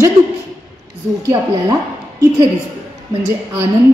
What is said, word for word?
म्हणजे दुःखी, जो की आपल्याला इथे दिसतो. म्हणजे आनंदी